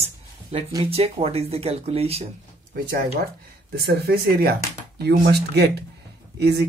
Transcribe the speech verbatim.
Let me check what is the calculation which I got. The surface area you must get is